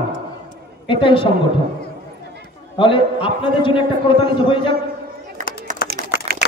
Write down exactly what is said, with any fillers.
এটাই সংগঠন। তাহলে আপনাদের জন্য একটা করতালি হয়ে যাক।